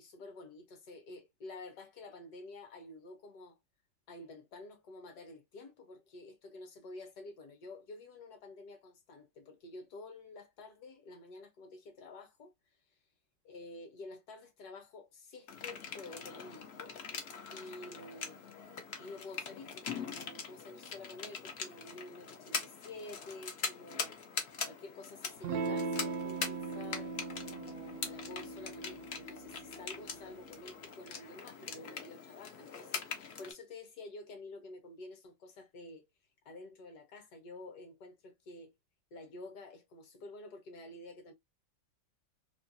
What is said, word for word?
súper bonito. Se, eh, la verdad es que la pandemia ayudó como a inventarnos cómo matar el tiempo, porque esto que no se podía hacer, y bueno, yo, yo vivo en una pandemia constante, porque yo todas las tardes, las mañanas, como te dije, trabajo, eh, y en las tardes trabajo si es que puedo, y, y no puedo salir, no puedo salir sola con él, porque mi niño me ochenta y siete, cualquier cosa se se me casa, no puedo pensar, no la puedo sola con él, entonces si salgo, salgo con él y con alguien más, pero bueno, yo trabajo, entonces, por eso te decía yo que a mí lo que me conviene son cosas de adentro de la casa. Yo encuentro que la yoga es como súper bueno porque me da la idea que también